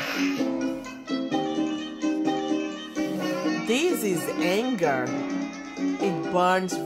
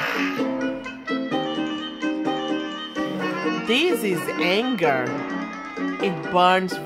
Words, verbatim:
This is anger. It burns